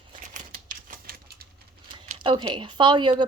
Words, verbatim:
Okay, fall yoga